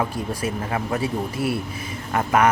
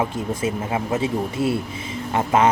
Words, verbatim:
กี่เปอร์เซ็นต์นะครับก็จะอยู่ที่อัตรา